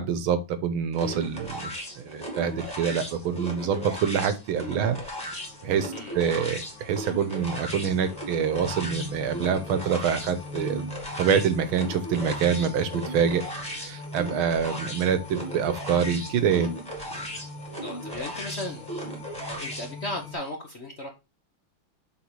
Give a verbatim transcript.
بالضبط أكون واصل مش بهدل كده لأ، باكون مضبّط كل حاجتي قبلها، بحيث بحيث أكون أكون هناك واصل من قبلها بفترة، فأخدت طبيعة المكان، شُفت المكان، ما ابقاش متفاجئ، أبقى مرتّب أفكاري كده يعني. آه، طب يعني أنت مثلًا أنت قبل كده عدّيت على موقف إن أنت رُحت